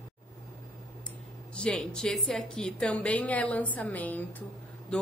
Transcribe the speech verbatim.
Gente, esse aqui também é lançamento